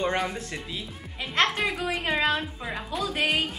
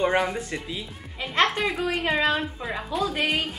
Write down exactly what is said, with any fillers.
around the city. And after going around for a whole day,